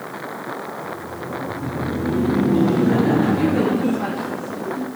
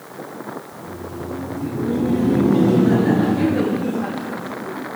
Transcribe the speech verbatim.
(no speech)